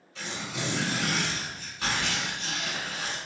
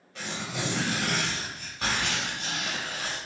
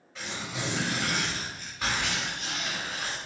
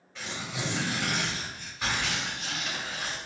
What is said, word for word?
(no speech)